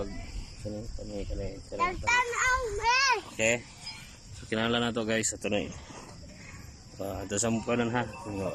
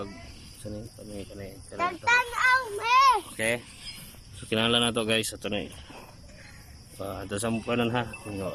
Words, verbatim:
Sini kami kani. Okay. So kinahanglan nato guys ato na. Ah, uh, ito sa kanan ha.